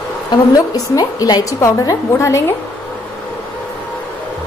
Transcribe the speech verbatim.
अब हम लोग इसमें इलायची पाउडर है वो डालेंगे।